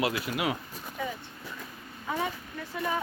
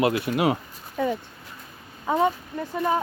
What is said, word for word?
Olmadığı için değil mi? Evet. Ama mesela